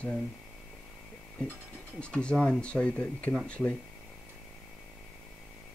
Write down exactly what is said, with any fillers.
Um, it, it's designed so that you can actually